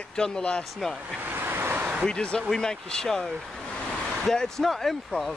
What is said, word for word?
on the last night. We just we make a show that it's not improv,